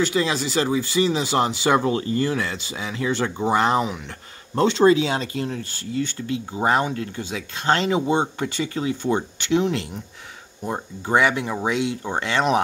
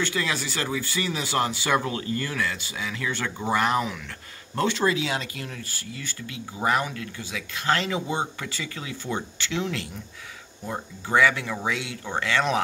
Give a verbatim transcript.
Interesting, as I said, we've seen this on several units, and here's a ground. Most radionic units used to be grounded because they kind of work particularly for tuning or grabbing a rate or analyzing.